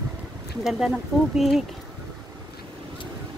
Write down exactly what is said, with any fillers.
Ang ganda ng tubig.